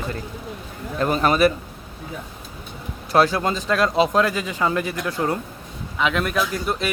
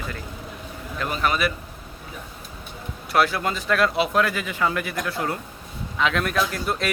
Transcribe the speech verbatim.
এবং আমাদের ছয়শো পঞ্চাশ টাকার অফারে যে যে সামনে যে দুটো শোরুম, আগামীকাল কিন্তু এই